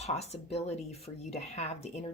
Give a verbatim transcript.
possibility for you to have the energy